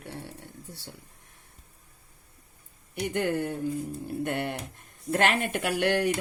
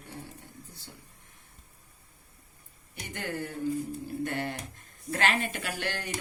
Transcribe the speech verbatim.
இது சொல் இது இந்த கிரானைட் கல் இது